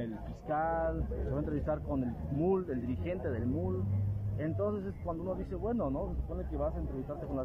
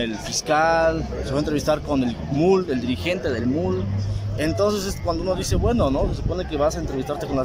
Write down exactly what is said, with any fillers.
El fiscal, se va a entrevistar con el M U L, el dirigente del M U L. Entonces es cuando uno dice, bueno, ¿no? Se supone que vas a entrevistarte con la